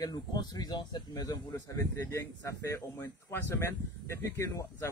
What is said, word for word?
Nous construisons cette maison, vous le savez très bien, ça fait au moins trois semaines depuis que nous avons